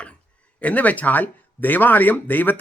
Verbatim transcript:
എന്ന് വെച്ചാൽ ദൈവാലയം ദൈവ